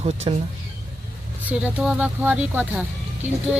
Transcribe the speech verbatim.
হচ্ছেন না, সেটা তো অবাক হওয়ারই কথা, কিন্তু